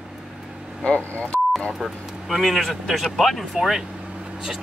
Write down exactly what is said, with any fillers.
Oh, well, awkward. I mean, there's a there's a button for it.